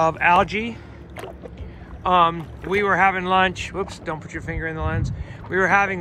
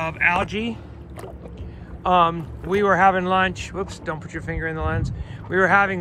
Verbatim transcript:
of algae. Um, we were having lunch. Whoops, don't put your finger in the lens. We were having